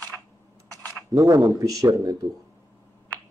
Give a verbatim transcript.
Ну вон он, пещерный дух.